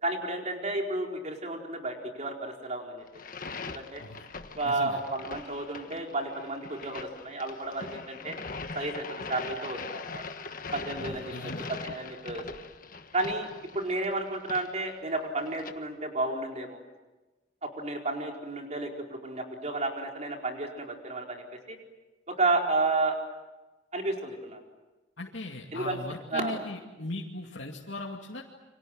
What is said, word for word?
కానీ ఇప్పుడేంటంటే, ఇప్పుడు మీకు తెలిసే ఉంటుంది బయట డిగ్రీ వాళ్ళ పరిస్థితి ఎలా ఉందని చెప్పేసి. ఎందుకంటే ఇంకా నిజంగా. కొంతమంది చదువుతుంటే మళ్ళీ పది మందికి ఉద్యోగాలొస్తున్నాయి. అవి కూడా వాళ్ళకేంటంటే సరిసైన శాలరీతో వస్తున్నాయి. పద్దెనిమిది వేలు అని చెప్పేసి, పదిహేను అని చెప్పేసి. కానీ ఇప్పుడు నేనేమనుకుంటున్నా అంటే, నేనప్పుడు పని నేర్చుకునుంటే బాగుండుందేమో. అప్పుడు నేను పని నేర్చుకునుంటే లైక్ ఇప్పుడు కొన్ని నాకు ఉద్యోగాలు రాకపోయినా సరే నేను పని చేసుకుని బతికేవాడిని అని చెప్పేసి ఒక ఆహ్, అనిపిస్తుంది ఇప్పుడు నాకు. అంటే ఆ ఎందుకంటే వర్క్ ఆ! అనేది మీకు ఫ్రెండ్స్ ద్వారా వచ్చిందా?